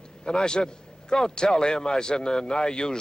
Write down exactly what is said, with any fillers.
And I said, go tell him, I said, and I used